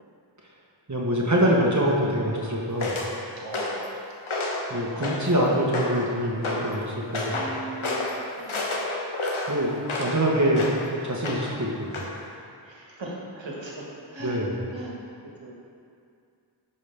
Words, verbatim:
그냥 뭐지 팔다리 멀쩡한 것도 되게 만족스럽더라고요. 그 굶지 않을 정도로 되게 만족스럽고 그리고 안전하게 잘 수 있을 수도 있고. 그렇죠. 네.